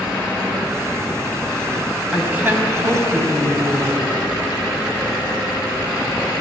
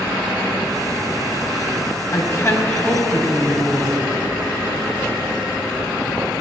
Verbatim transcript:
I can't talk to him anymore.